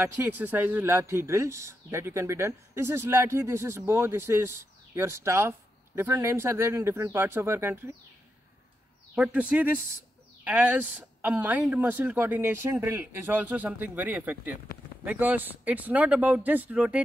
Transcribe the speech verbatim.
Lathi exercises, Lathi drills that you can be done. This is Lathi, this is bow, this is your staff. Different names are there in different parts of our country. But to see this as a mind muscle coordination drill is also something very effective, because it's not about just rotating